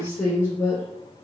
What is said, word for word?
things, but